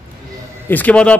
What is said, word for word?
इसके बाद आप